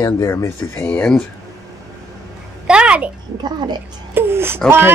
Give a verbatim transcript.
And there, Missus Hands. Got it. Got it. Okay.